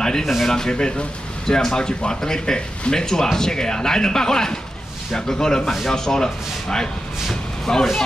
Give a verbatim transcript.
来，恁两个人加买都，这样抛一盘，等于白，唔免煮啊，切个啊，来两百过来，两个客人买要收了，来，老伟。